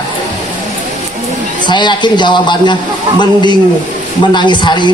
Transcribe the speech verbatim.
Saya yakin jawabannya mending menangis hari ini